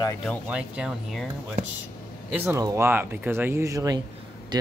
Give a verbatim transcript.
I don't like down here, which isn't a lot because I usually